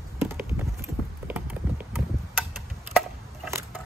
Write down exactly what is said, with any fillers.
(no speech)